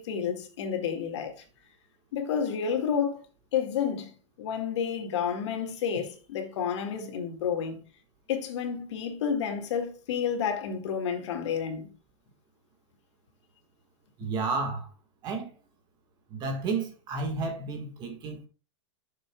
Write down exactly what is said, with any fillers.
feels in the daily life. Because real growth isn't when the government says the economy is improving, it's when people themselves feel that improvement from their end. Yeah, and the things I have been thinking